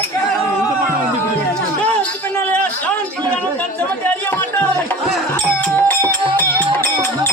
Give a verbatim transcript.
பின்னாலே தெரிய மாட்டோம்.